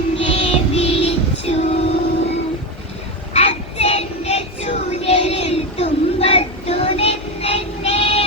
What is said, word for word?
അച്ഛന്റെ ചൂരലിൽ തുമ്പത്തു നിന്ന്